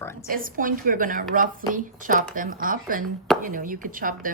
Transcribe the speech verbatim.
front. At this point, we're gonna roughly chop them up, and you know, you could chop them